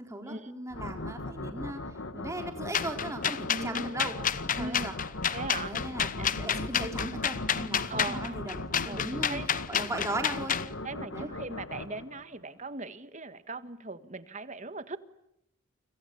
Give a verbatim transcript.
Sân khấu nó Ừm. làm á phải đến, a, một mét hai rưỡi cơ, tức là không thể đi trắng được đâu. Ờ, nên là thế à? Đấy, nên là sẽ không thấy trắng nữa cơ, nên là không Ờ, nói gì được, ờ, đứng, thế gọi là, gọi gió nhau thôi. thế mà trước khi mà bạn đến đó thì bạn có nghĩ ý là bạn có thường mình thấy bạn rất là thích